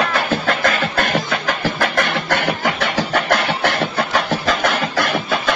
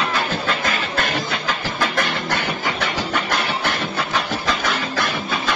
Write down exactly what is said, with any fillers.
(no speech)